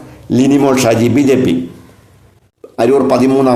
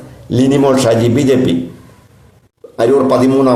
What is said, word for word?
ലിനി മോൾ Shaji, B J P, Aroor പതിമൂന്നാം